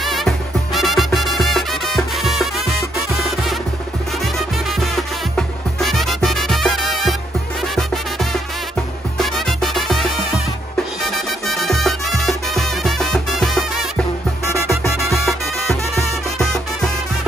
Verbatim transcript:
(no speech)